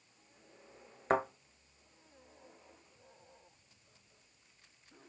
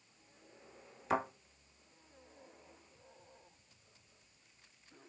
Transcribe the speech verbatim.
(no speech)